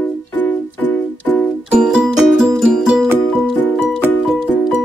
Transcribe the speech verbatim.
(no speech)